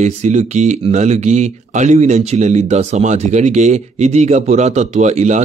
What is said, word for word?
ಸಿಲುಕಿ ನಲುಗಿ ಅಳಿವಿನಂಚಿನಲ್ಲಿದ್ದ ಸಮಾಧಿಗಳಿಗೆ ಇದೀಗ ಪುರಾತತ್ವ ಇಲಾಖೆ